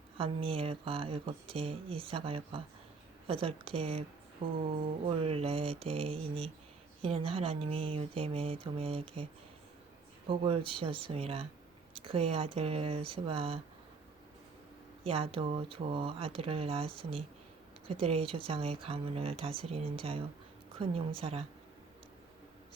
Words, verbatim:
암미엘과 일곱째 이사갈과 여덟째 부올레데이니 이는 하나님이 유대메돔에게 복을 주셨음이라. 그의 아들 스바야도 두어 아들을 낳았으니 그들의 조상의 가문을 다스리는 자요 큰 용사라.